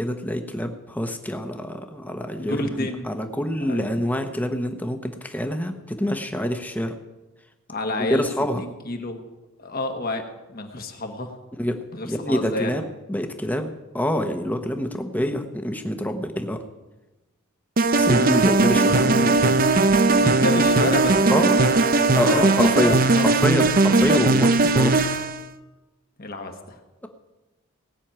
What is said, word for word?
كده تلاقي كلاب هاسكي على على جيرمان، جولدين. على كل انواع الكلاب اللي انت ممكن تتخيلها بتتمشى عادي في الشارع على من غير عيال ستين اصحابها. كيلو اه وع... من غير صحابها. من غير- من غير يا ابني صحابها ده ازاي يعني؟ كلاب، بقت كلاب اه يعني اللي هو كلاب متربيه، يعني مش متربيه اللي هو زي كلاب الشوارع. كلاب الشوارع بس. اه اه اه حرفيا حرفيا حرفيا والله والله. ايه العبث ده؟